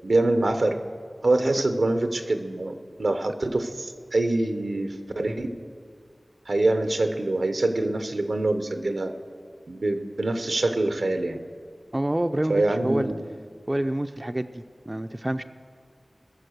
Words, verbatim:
بيعمل معاه فرق. هو تحس ابراهيموفيتش كده، لو لو حطيته في اي فريق هيعمل شكل وهيسجل نفس الاجوان اللي هو بيسجلها ب- بنفس الشكل الخيالي يعني. هو هو ابراهيموفيتش هو ال- فيعني هو اللي بيموت في الحاجات دي، ما, ما تفهمش.